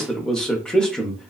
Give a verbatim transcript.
that it was Sir Tristram